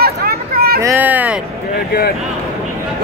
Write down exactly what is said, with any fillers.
Good. Good, good.